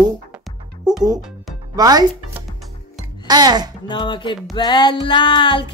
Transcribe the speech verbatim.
Uh, uh, uh. Vai. Eh. No, ma che bella.